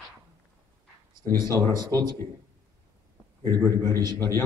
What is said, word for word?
Станислав Ростоцкий, Григорий Борисович Марьян.